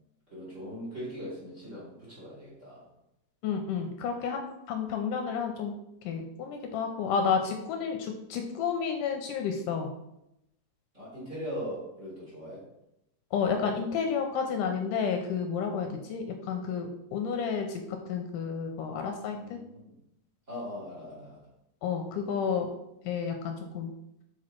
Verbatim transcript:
그런 좋은 글귀가 있으면 집에 한번 붙여봐야 되겠다. 응, 응. 그렇게 한, 방, 벽면을 한 좀 이렇게 꾸미기도 하고. 아, 나 집 꾸미, 주, 집 꾸미는 취미도 있어. 아, 인테리어를 또 좋아해? 어, 약간 인테리어까지는 아닌데, 그 뭐라고 해야 되지? 약간 그 오늘의 집 같은 그거 알아, 사이트? 음, 아, 아, 알아, 알아, 알아. 어, 그거에 약간 조금